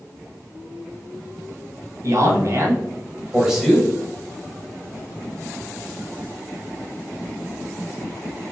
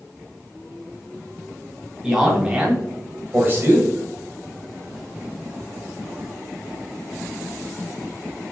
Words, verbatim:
Beyond man? Forsooth?